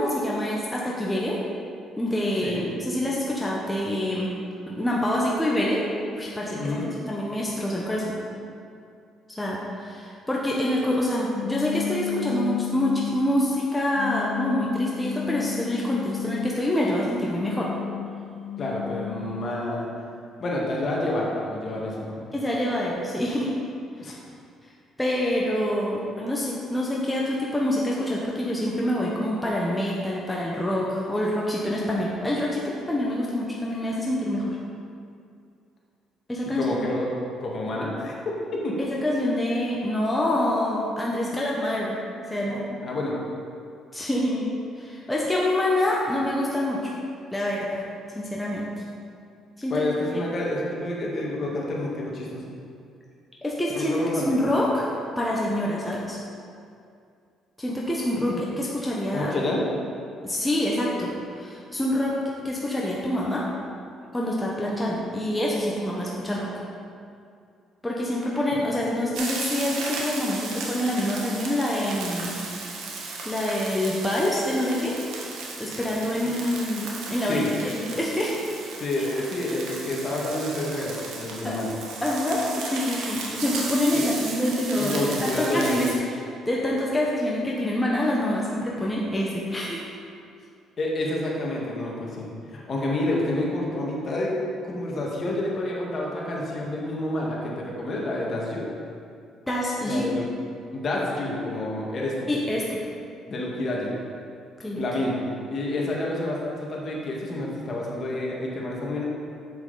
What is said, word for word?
se llama es Hasta Aquí Llegué, de, no sé si la has escuchado, de Nampa Básico y Bere. Uy, parece que mm. también me destroza el corazón. O sea, porque en el, o sea, yo sé que estoy escuchando mucha, mucha música como muy triste y esto, pero es el contexto en el que estoy y me ayuda a sentirme mejor. Claro, pero más... Bueno, te ayuda a llevar, a llevar eso. Que sea llevadero, sí. Pero, no sé, no sé qué otro tipo de música escuchar porque yo siempre me voy como para el metal, para el rock o el rockcito en español. El rockcito en español me gusta mucho, también me hace sentir mejor. Esa canción. ¿Cómo que como Mana? Esa canción de... No, Andrés Calamaro. O sea, no. Ah, bueno. Sí. Es que a mi Mana no me gusta mucho, la verdad, sinceramente. Pues es que es una canción de rock alternativo chistoso. Es que siento que es un rock para señoras, ¿sabes? Siento que es un rock que escucharía... ¿Mucho? Sí, exacto. Es un rock que escucharía tu mamá cuando está planchando. Y eso sí, tu mamá escucha rock. Porque siempre ponen, o sea, no sé si es que las mamás siempre ponen la misma canción, la de... La del vals, de no sé qué, esperando en, en la orilla. Sí, sí, sí, es que estaba hablando de eso. Ajá, sí, siempre ponen esa canción de tantas canciones que tienen Maná, las mamás siempre ponen ese. Es exactamente, no, pues sí. Aunque mire, usted me contó a mitad de conversación, yo le podría contar otra canción del mismo Maná que te recomiendo, la de That's You. That's You. That's You, como eres tú. Y eres tú. De Lucky Dalle. La vi. Y esa ya no se basa tanto en que eso, sino que se está basando en que el man está muy